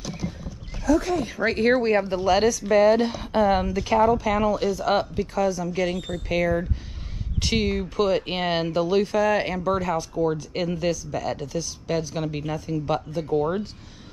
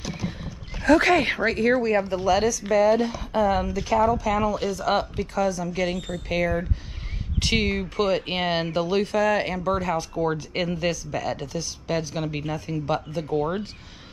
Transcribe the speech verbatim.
Okay, right here we have the lettuce bed. Um, the cattle panel is up because I'm getting prepared to put in the loofah and birdhouse gourds in this bed. This bed's going to be nothing but the gourds.